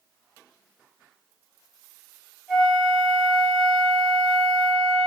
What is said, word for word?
(no speech)